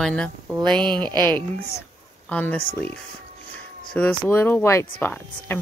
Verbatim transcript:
laying eggs on this leaf. So those little white spots, I'm